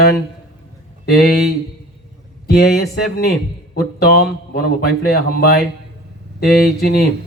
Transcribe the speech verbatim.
tei T I S F ni uttom bono bo paifle hambai tei chini